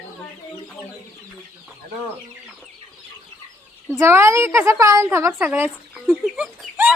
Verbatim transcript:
जवळ आले की कसं पाळायला थांबक सगळ्याच